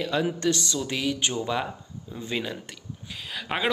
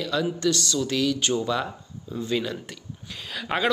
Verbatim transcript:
અંત સુધી જોવા વિનંતી। આગળ